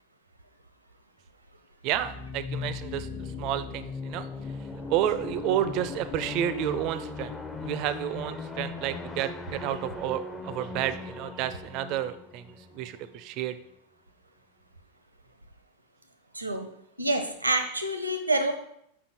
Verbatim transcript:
Yeah, like you mentioned, this small things, you know, or or just appreciate your own strength. We have your own strength, like we get get out of our, our bed, you know. That's another things we should appreciate. True. Yes, actually, there